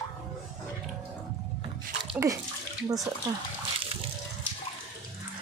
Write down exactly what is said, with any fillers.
Oke, basa ka.